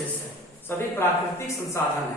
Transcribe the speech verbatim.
सभी प्राकृतिक संसाधन है।